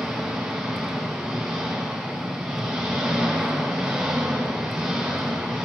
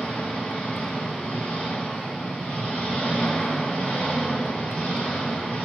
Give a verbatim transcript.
(no speech)